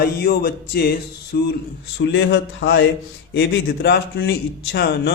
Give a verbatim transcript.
ભાઈઓ વચ્ચે સુલેહ થાય એવી ધૃતરાષ્ટ્રની ઈચ્છા ન